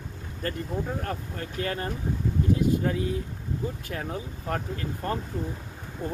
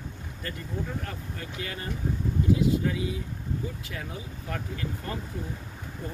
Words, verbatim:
the decoder of uh, K N N, it is very good channel for to inform to